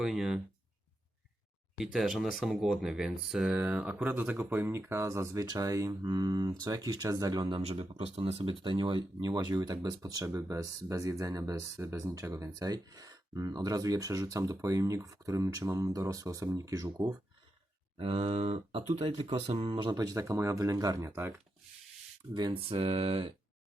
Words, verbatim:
Spokojnie. I też one są głodne, więc e, akurat do tego pojemnika zazwyczaj mm, co jakiś czas zaglądam, żeby po prostu one sobie tutaj nie, nie łaziły tak bez potrzeby, bez, bez jedzenia, bez, bez niczego więcej. Mm, od razu je przerzucam do pojemników, w którym trzymam dorosłe osobniki żuków. E, a tutaj tylko są, można powiedzieć, taka moja wylęgarnia, tak? Więc e,